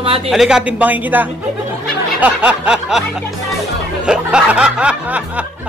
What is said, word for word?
Halika, timbangin kita.